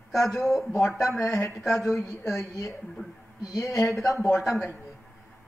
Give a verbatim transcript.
का जो बॉटम है, हेड का जो ये ये, ये हेड का बॉटम कहेंगे,